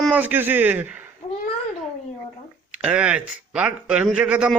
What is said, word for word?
maskesi. Bundan da uyuyorum. Evet. Bak örümcek adam